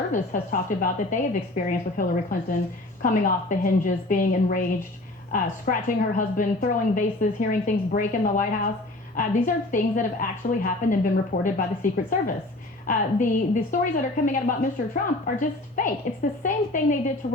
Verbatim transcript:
Service has talked about that they have experienced with Hillary Clinton coming off the hinges, being enraged, uh, scratching her husband, throwing vases, hearing things break in the White House. Uh, these are things that have actually happened and been reported by the Secret Service. Uh, the, the stories that are coming out about Mister Trump are just fake. It's the same thing they did to